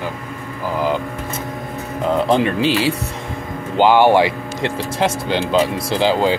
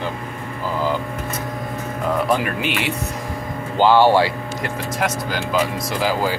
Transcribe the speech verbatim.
uh, uh, underneath while I hit the test vent button, so that way